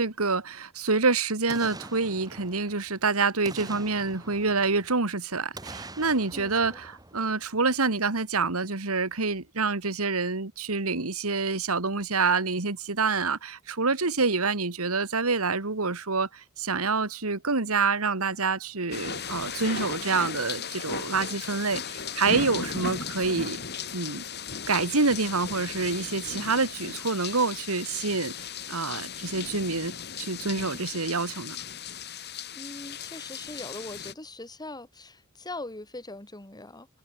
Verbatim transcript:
这个随着时间的推移，肯定就是大家对这方面会越来越重视起来。那你觉得，呃，除了像你刚才讲的，就是可以让这些人去领一些小东西啊，领一些鸡蛋啊，除了这些以外，你觉得在未来如果说想要去更加让大家去，呃，遵守这样的这种垃圾分类，还有什么可以，嗯，改进的地方，或者是一些其他的举措能够去吸引，啊，这些居民去遵守这些要求呢？嗯，确实是有的。我觉得学校教育非常重要。